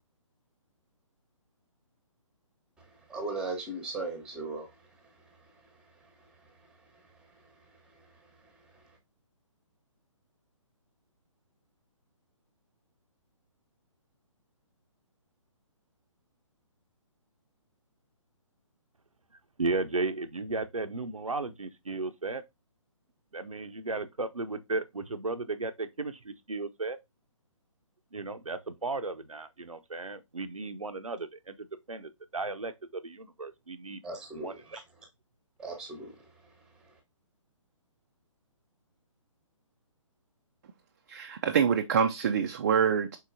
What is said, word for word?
I would ask you the same, Zero. Yeah, Jay, if you got that numerology skill set, that means you got to couple it with that with your brother that got that chemistry skill set. You know, that's a part of it now. You know what I'm saying? We need one another, the interdependence, the dialectics of the universe. We need Absolutely. one another. Absolutely. I think when it comes to these words,